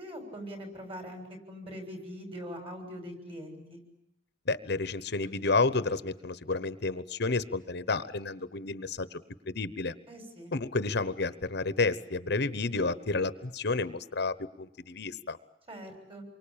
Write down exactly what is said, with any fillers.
o conviene provare anche con brevi video o audio dei clienti? Beh, le recensioni video audio trasmettono sicuramente emozioni e spontaneità, rendendo quindi il messaggio più credibile. Eh sì. Comunque diciamo che alternare testi e brevi video attira l'attenzione e mostra più punti di vista. Certo.